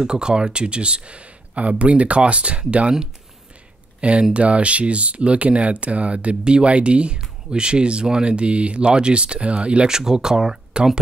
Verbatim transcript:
car to just uh, bring the cost down. And uh, she's looking at uh, the B Y D, which is one of the largest uh, electrical car companies.